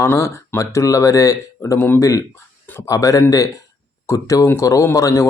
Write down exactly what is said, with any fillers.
ആണ് മറ്റുള്ളവരുടെ മുമ്പിൽ അവരൻ്റെ കുറ്റവും കുറവും പറഞ്ഞുകൊണ്ട്